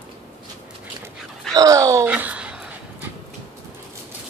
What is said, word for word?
Oh.